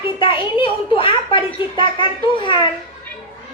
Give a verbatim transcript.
Kita ini untuk apa diciptakan Tuhan?